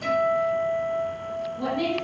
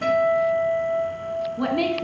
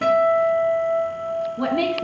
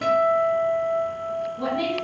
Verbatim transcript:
What makes